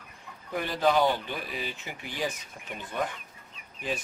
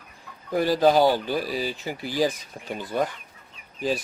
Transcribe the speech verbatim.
Böyle daha oldu. E, çünkü yer sıkıntımız var. Yer